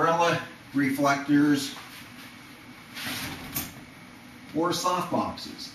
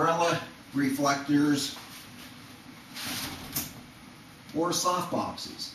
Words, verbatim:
umbrella reflectors or soft boxes.